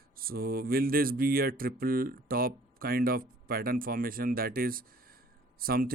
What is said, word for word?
So will this be a triple top kind of pattern formation? That is something